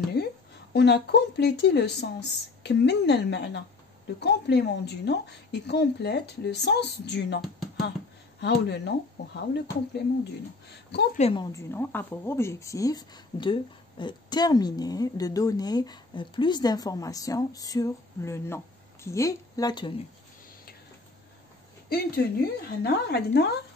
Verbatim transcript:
On a complété le sens. كملنا المعنى. Le complément du nom, il complète le sens du nom. Ha. How le nom ou how le complément du nom. Complément du nom a pour objectif de euh, terminer, de donner euh, plus d'informations sur le nom, qui est la tenue. Une tenue, هنا عندنا